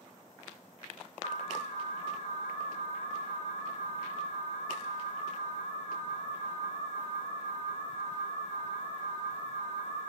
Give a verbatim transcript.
(no speech)